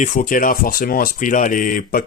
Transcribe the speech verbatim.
Et Fokela, forcément, à ce prix-là, elle est pas